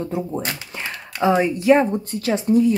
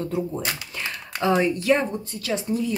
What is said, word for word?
другое. Я вот сейчас не вижу